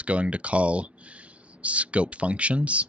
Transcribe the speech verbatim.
going to call scope functions.